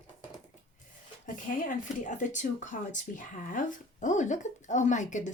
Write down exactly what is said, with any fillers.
Okay, and for the other two cards we have, oh, look at, oh my goodness.